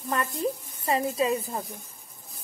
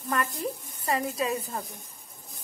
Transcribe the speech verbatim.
মাটি স্যানিটাইজ হবে।